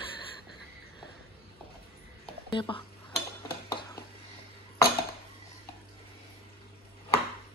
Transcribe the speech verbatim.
接吧。